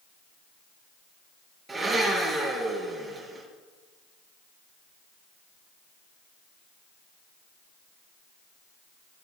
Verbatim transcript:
(no speech)